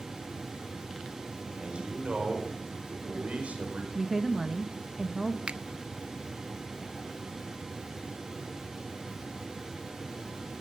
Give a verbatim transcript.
And you know, the police have... You pay the money and help.